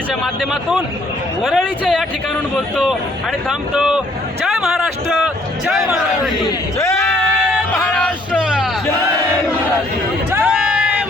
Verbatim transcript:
माध्यमातून वरळीच्या या ठिकाणून बोलतो आणि थांबतो। जय महाराष्ट्र, जय महाराष्ट्र, जय महाराष्ट्र, जय महाराष्ट्र, जय